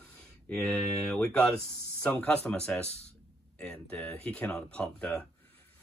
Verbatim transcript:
Uh, we got some customer says, and uh, he cannot pump the